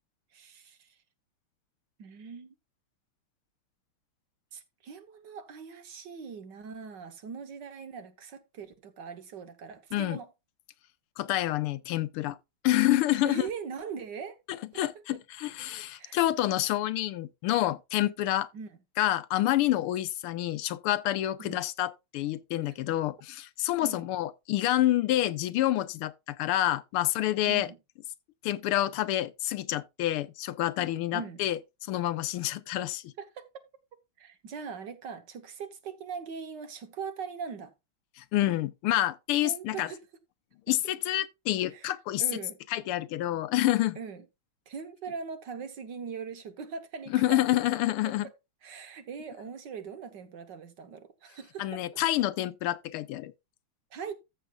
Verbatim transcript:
うん。漬物怪しいなあ。その時代なら腐ってるとかありそうだから、うん。漬物。答えはね、天ぷら。えー、なんで？京都の商人の天ぷらうん。があまりの美味しさに食あたりを下したって言ってんだけど、そもそうん。も胃がんで持病持ちだったから、まあそれでうん。天ぷらを食べ過ぎちゃって食あたりになうん。って、そのまま死んじゃったらしい。じゃああれか、直接的な原因は食あたりなんだ。うん。まあっていう、なんか天ぷら。一説っていう、かっこ一うん。説って書いてあるけど、うん。天ぷらの食べ過ぎによる食あたりか。えー、面白い。どんな天ぷら食べてたんだろう。あのね、タイの天ぷらって書いてある。タイ。